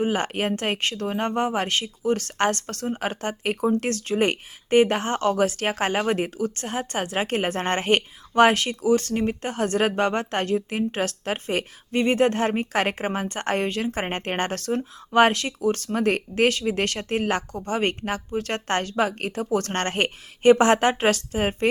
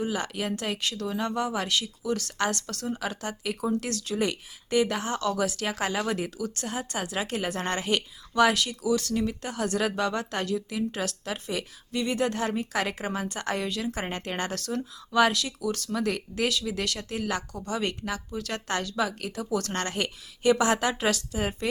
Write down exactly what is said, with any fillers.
अब्दुल्ला यांचा एकशे दोनावा वार्षिक उर्स आजपासून अर्थात एकोणतीस जुलै ते दहा ऑगस्ट या कालावधीत उत्साहात साजरा केला जाणार आहे। वार्षिक उर्स निमित्त हजरत बाबा ताजुद्दीन ट्रस्टतर्फे विविध धार्मिक कार्यक्रमांचं आयोजन करण्यात येणार असून वार्षिक उर्समध्ये देश विदेशातील लाखो भाविक नागपूरच्या ताजबाग इथं पोहोचणार आहे। हे पाहता ट्रस्टतर्फे